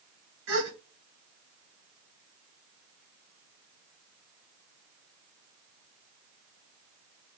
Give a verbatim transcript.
(no speech)